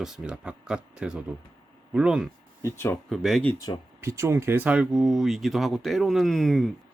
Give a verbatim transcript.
좋습니다. 바깥에서도 물론 있죠. 그 맥이 있죠. 빛 좋은 개살구이기도 하고 때로는